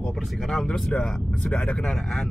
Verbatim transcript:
koper sih, karena alhamdulillah sudah sudah ada kendaraan.